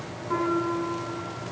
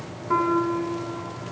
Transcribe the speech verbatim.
(no speech)